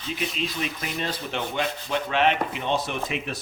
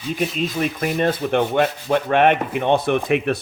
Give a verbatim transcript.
You can easily clean this with a wet, wet rag. You can also take this